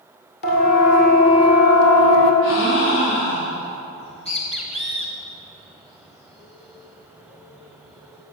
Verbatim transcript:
(no speech)